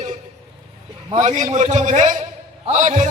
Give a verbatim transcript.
मागील मोर्चामध्ये आठ